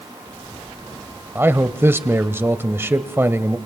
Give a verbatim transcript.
I hope this may result in the ship finding a